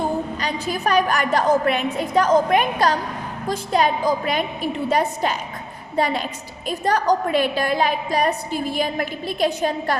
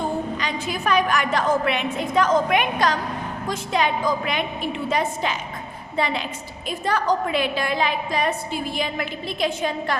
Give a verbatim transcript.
two and three, five are the operands. If the operand come, push that operand into the stack. The next, if the operator like plus, division, multiplication comes,